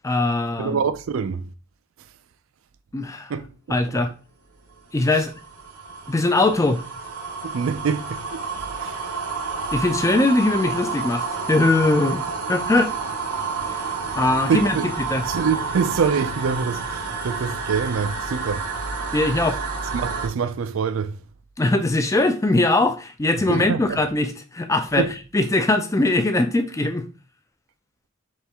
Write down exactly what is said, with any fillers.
Aber Ähm, auch schön. Alter, ich weiß, bist du ein Auto? Nee. Ich finde es schön, wenn du dich über mich lustig machst. Ah, gib mir einen Tipp bitte. Sorry, ich bin einfach das, das, das Game einfach super. Ja, ich auch. Das macht, das macht mir Freude. Das ist schön, mir auch. Jetzt im Moment noch gerade nicht. Affe, bitte kannst du mir irgendeinen Tipp geben?